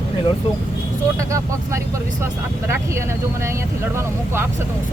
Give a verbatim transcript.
લડશો સો ટકા પક્ષ મારી ઉપર વિશ્વાસ રાખી અને જો મને અહીંયાથી લડવાનો મોકો આપશે તો